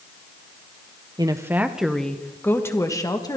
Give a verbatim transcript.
In a factory, go to a sheltered